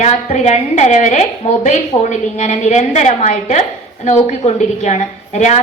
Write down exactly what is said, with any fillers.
രാത്രി രണ്ടര വരെ മൊബൈൽ ഫോണിൽ ഇങ്ങനെ നിരന്തരമായിട്ട് നോക്കിക്കൊണ്ടിരിക്കുകയാണ്.